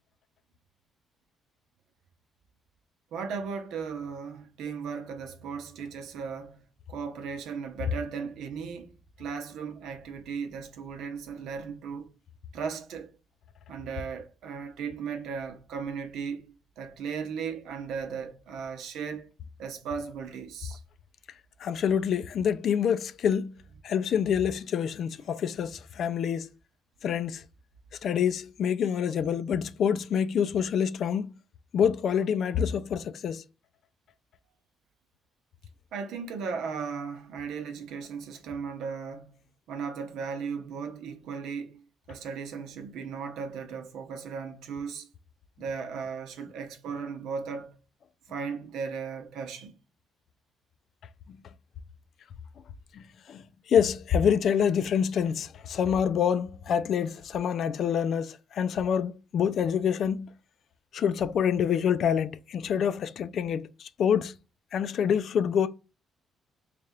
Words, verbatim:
What about uh, teamwork? The sports teaches uh, cooperation better than any classroom activity. The students learn to trust and uh, uh, treatment uh, community the clearly under the uh, shared responsibilities. Absolutely. And the teamwork skill helps in real life situations, offices, families, friends, studies make you knowledgeable, but sports make you socially strong. Both quality matters for success. I think the uh, ideal education system and uh, one of that value both equally the studies and should be not uh, that uh, focused on choose the uh, should explore and both that find their uh, passion. Yes, every child has different strengths. Some are born athletes, some are natural learners, and some are both education should support individual talent instead of restricting it. Sports and studies should go